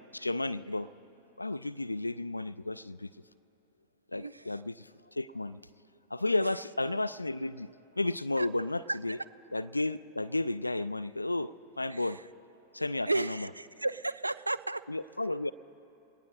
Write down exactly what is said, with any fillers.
It's your money. Oh, why would you give a lady money because she's beautiful? Like, you are beautiful, take money. Have you ever? I've never seen a lady, maybe tomorrow, but not today, that gave that gave a guy money. Like, oh, my boy, send me a money. We are all of it.